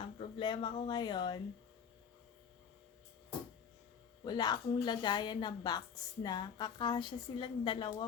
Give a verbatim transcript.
Ang problema ko ngayon, wala akong lagayan na box na kakasya silang dalawa.